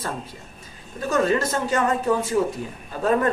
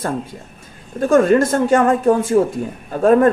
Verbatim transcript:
संख्या। तो देखो ऋण संख्या हमारी कौन सी होती है, अगर हमें